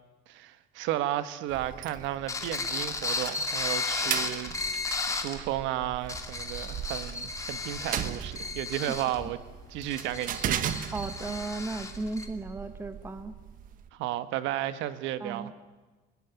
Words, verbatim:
色拉寺啊，看他们的辩经活动，还有去珠峰啊什么的，很很精彩的故事。有机会的话，我继续讲给你听。好的，那今天先聊到这儿吧。好，拜拜，下次接着聊。